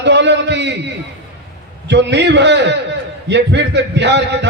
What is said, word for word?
आंदोलन की जो नींव है ये फिर से बिहार के